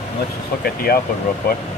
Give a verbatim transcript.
Let's just look at the output real quick.